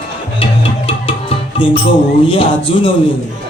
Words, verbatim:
Engkau ya junole